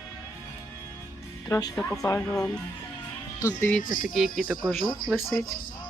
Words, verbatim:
Трошки покажу вам. Тут, дивіться, такий, який то кожух висить.